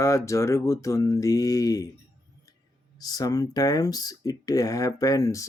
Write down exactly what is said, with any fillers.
జరుగుతుంది. Sometimes it happens